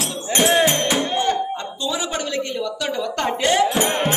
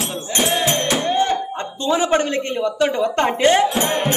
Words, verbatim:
అద్దోన పడవలకి వెళ్ళి వస్తా అంటే వస్తా అంటే